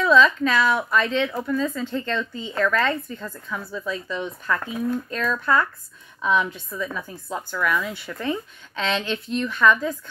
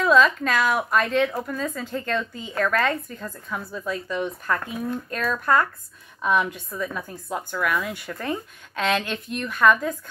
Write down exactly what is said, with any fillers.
Look, now I did open this and take out the airbags because it comes with like those packing air packs, um, just so that nothing slops around in shipping. And if you have this